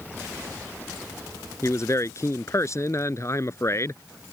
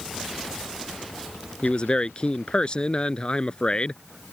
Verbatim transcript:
He was a very keen person, and I'm afraid